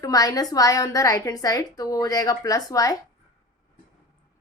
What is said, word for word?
to minus Y on the right hand side, तो वो हो जाएगा प्लस वाई